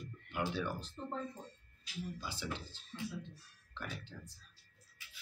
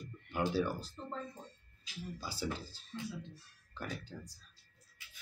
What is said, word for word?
ভারতের অবস্থা percentage correct answer.